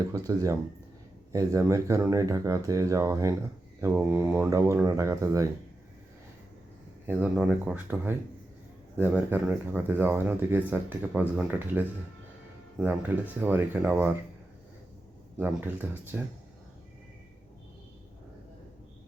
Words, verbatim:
হচ্ছে জ্যাম। এই জ্যামের কারণে ঢাকাতে যাওয়া হয় না এবং মনটা বলে না ঢাকাতে যাই, এই জন্য অনেক কষ্ট হয়। জ্যামের কারণে ঢাকাতে যাওয়া হয় না। ওদিকে চার থেকে পাঁচ ঘন্টা ঠেলেছে, জ্যাম ঠেলেছে, আবার এখানে আবার জ্যাম ঠেলতে হচ্ছে।